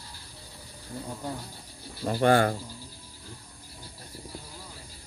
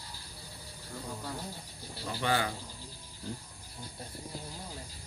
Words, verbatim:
Apa? Apa?